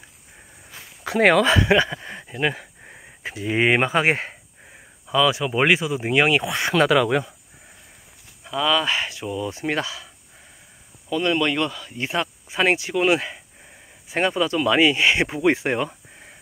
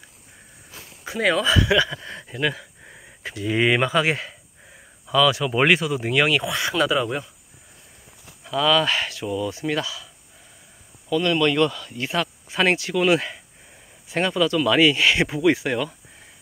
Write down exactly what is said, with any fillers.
크네요. 얘는 큼지막하게. 아, 저 멀리서도 능형이 확 나더라고요. 아, 좋습니다. 오늘 뭐 이거 이삭 산행 치고는 생각보다 좀 많이 보고 있어요.